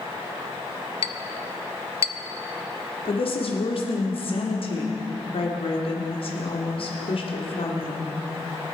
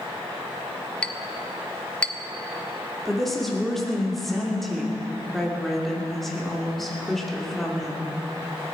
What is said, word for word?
But this is worse than insanity, cried Brandon as he almost pushed her from him.